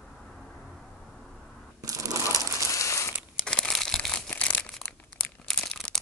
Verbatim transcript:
(no speech)